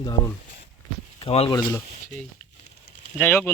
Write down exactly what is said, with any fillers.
দারুণ কামাল করে দিল সেই যাই হোক।